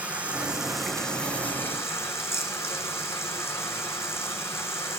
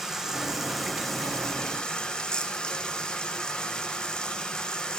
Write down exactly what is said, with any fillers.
(no speech)